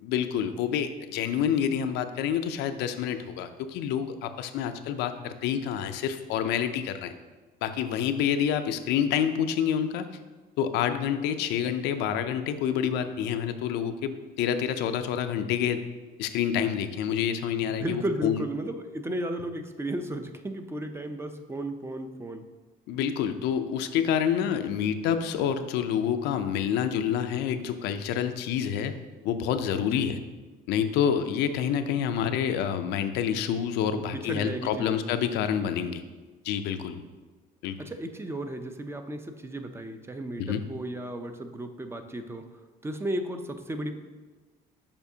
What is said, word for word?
बिल्कुल, वो भी जेन्युइन यदि हम बात करेंगे तो शायद दस मिनट होगा क्योंकि लोग आपस में आजकल बात करते ही कहाँ हैं, सिर्फ़ फ़ॉर्मेलिटी कर रहे हैं। बाकी वहीं पे यदि आप स्क्रीन टाइम पूछेंगे उनका, तो आठ घंटे, छह घंटे, बारह घंटे कोई बड़ी बात नहीं है। मैंने तो लोगों के तेरह तेरह, चौदह चौदह घंटे के स्क्रीन टाइम देखे हैं। मुझे ये समझ नहीं आ रहा है कि वो बिल्कुल, फ़ोन बिल्कुल, मतलब इतने ज़्यादा लोग एक्सपीरियंस हो चुके हैं कि पूरे टाइम बस फ़ोन, फ़ोन, फ़ोन। बिल्कुल, तो उसके कारण ना मीटअप्स और जो लोगों का मिलना-जुलना है, एक जो कल्चरल चीज़ है, वो बहुत ज़रूरी है। नहीं तो ये कहीं न कहीं हमारे अ, मेंटल इश्यूज़ और बाकी पिछड़ हेल्थ जाएगी प्रॉब्लम्स चीज़ें। का भी कारण बनेंगे। जी, बिल्कुल, बिल्कुल। अच्छा, एक चीज़ और है, जैसे भी आपने ये सब चीज़ें बताई, चाहे हुँ, मीटअप हुँ। हो या व्हाट्सएप ग्रुप पे बातचीत हो, तो इसमें एक और सबसे बड़ी